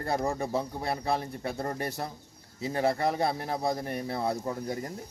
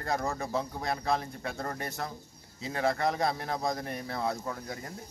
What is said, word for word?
Road bunk వెనకాల నుంచి పెద్ద రోడ్డు వేసాం. ఇన్ని రకాలుగా అమీనాబాద్ని మేము ఆదుకోవడం జరిగింది.